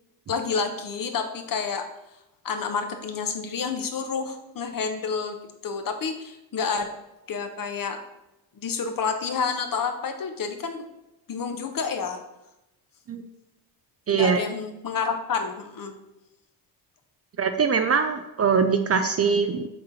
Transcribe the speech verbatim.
laki-laki tapi kayak anak marketingnya sendiri yang disuruh nge-handle gitu, tapi nggak ada kayak disuruh pelatihan atau apa, itu jadi kan bingung juga ya. Nggak Iya, ada yang mengarahkan. Mm-mm. berarti memang eh, dikasih